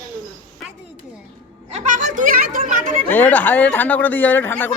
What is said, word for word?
ঠান্ডা করে দিয়ে যাবে ঠান্ডা করে